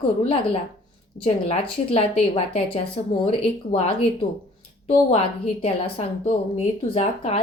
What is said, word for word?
करू लागला. जंगलात शिरला तेव्हा त्याच्यासमोर एक वाघ येतो. तो वाघही त्याला सांगतो, मी तुझा काळ